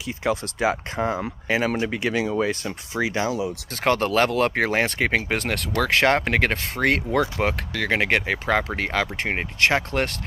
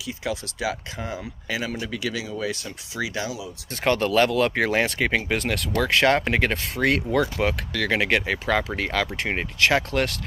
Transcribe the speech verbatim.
keith kalfas dot com, and I'm going to be giving away some free downloads. This is called the Level Up Your Landscaping Business Workshop, and to get a free workbook, you're going to get a property opportunity checklist,